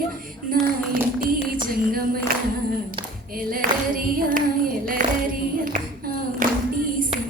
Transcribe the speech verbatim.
నా ఇంటి జంగమయ్య ఎలదరియా ఎలదరియా ఆ ఇంటి